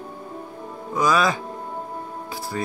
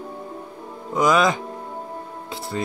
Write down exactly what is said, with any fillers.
Ah,